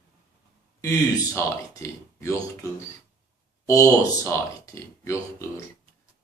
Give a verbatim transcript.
Ü saiti yoxdur. O saiti yoxdur.